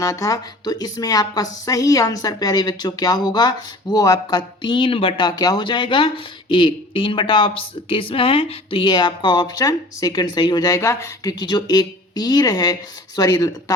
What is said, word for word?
था। तो इसमें आपका सही आंसर प्यारे बच्चों क्या होगा, वो आपका तीन बटा क्या हो जाएगा, एक। तीन बटा किस में है, तो ये आपका ऑप्शन सेकंड सही हो जाएगा, क्योंकि जो एक तीर है सॉरी